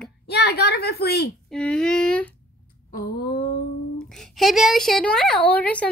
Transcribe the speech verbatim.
Yeah, I got it for free. Mm-hmm. Oh. Hey, Billy, should want to order some